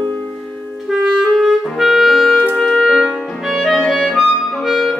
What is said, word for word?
(no speech)